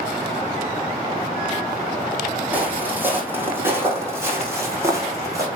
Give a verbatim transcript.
(no speech)